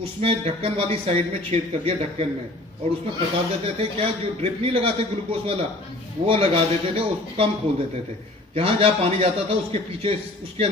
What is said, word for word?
उसमें ढक्कन वाली साइड में छेद कर दिया ढक्कन में, और उसमें फंसा देते थे क्या, जो ड्रिप नहीं लगाते ग्लूकोज वाला वो लगा देते थे, उसको कम खोल देते थे, जहां जहां पानी जाता था उसके पीछे उसके